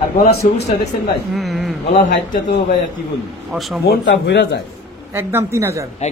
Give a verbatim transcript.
আর গলার সবুজটা দেখছেন ভাই, গলার হাইটটা তো ভাই আর কি বলবো, মনটা ভরে যায়। একদম তিন হাজার।